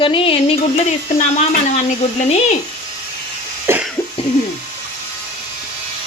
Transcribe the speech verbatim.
కొని ఎన్ని గుడ్లు తీసుకున్నామా మనం అన్ని గుడ్లని